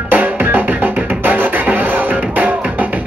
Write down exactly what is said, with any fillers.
(no speech)